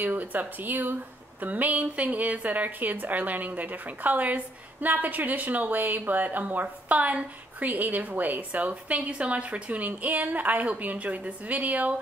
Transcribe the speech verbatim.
It's up to you. The main thing is that our kids are learning their different colors, not the traditional way, but a more fun, creative way. So thank you so much for tuning in. I hope you enjoyed this video.